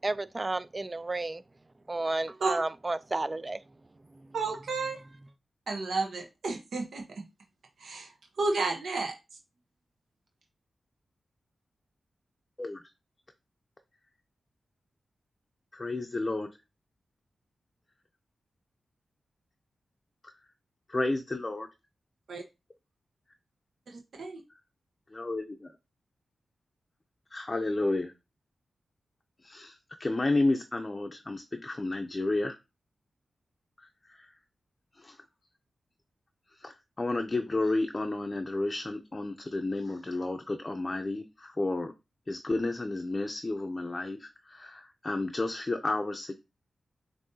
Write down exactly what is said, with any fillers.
every time in the ring on um on Saturday. Okay, I love it. Who got next? Praise the Lord. Praise the Lord. Right. Glory to God. Hallelujah. Okay, my name is Arnold. I'm speaking from Nigeria. I want to give glory, honor, and adoration unto the name of the Lord God Almighty for His goodness and His mercy over my life. Um, just a few hours